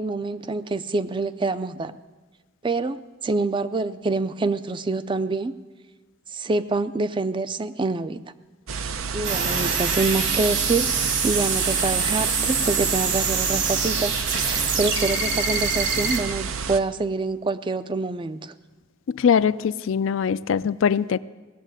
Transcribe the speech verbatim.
el momento en que siempre le queramos dar. Pero, sin embargo, queremos que nuestros hijos también sepan defenderse en la vida. Y bueno, sin más que decir, ya me toca dejarte porque tengo que hacer otras cositas, pero espero que esta conversación, bueno, pueda seguir en cualquier otro momento. Claro que sí, no, está súper interesante.